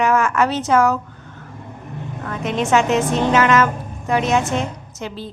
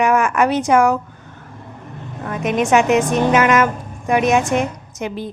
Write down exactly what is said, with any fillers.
આવી જાઓ। તેની સાથે સિંગદાણા તળ્યા છે જે બી